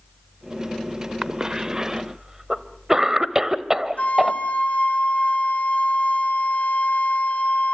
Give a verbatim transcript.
(no speech)